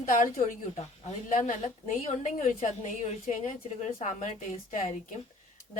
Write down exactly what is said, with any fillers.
താളിച്ചൊഴിക്കും കേട്ടോ. അതില്ല നല്ല നെയ്യ് ഉണ്ടെങ്കിൽ ഒഴിച്ചാൽ അത് നെയ്യ് ഒഴിച്ചു കഴിഞ്ഞാൽ ഇച്ചിരി കൂടി സാമ്പാർ ടേസ്റ്റ് ആയിരിക്കും.